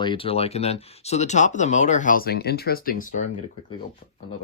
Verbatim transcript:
blades are like. And then, so the top of the motor housing, interesting story. I'm going to quickly go put another